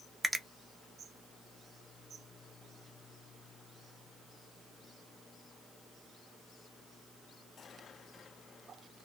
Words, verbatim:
(no speech)